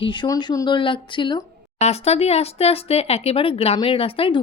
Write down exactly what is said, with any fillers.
ভীষণ সুন্দর লাগছিল। রাস্তা দিয়ে আস্তে আস্তে একেবারে গ্রামের রাস্তায়